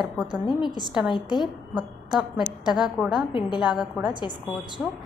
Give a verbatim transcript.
సరిపోతుంది. మీకు ఇష్టమైతే మొత్తం మెత్తగా కూడా పిండిలాగా కూడా చేసుకోవచ్చు.